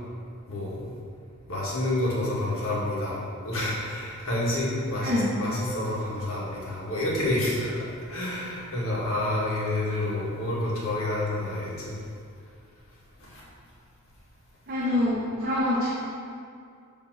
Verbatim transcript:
뭐 맛있는 거 줘서 감사합니다. 간식 맛있, 맛있어서 감사합니다. 뭐 이렇게 돼 있어요. 그러니까 아 얘네들 먹을 거 좋아하긴 하는구나 했지. 그래도 그런 거